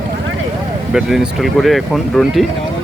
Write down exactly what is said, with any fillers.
battery install করে এখন ড্রোনটি